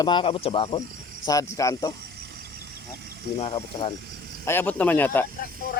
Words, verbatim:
Makakabot sa bakod? Sa kanto? Ha? Hindi makakabot sa kanto. Ay, abot naman yata.